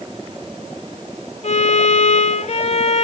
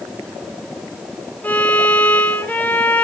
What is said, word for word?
(no speech)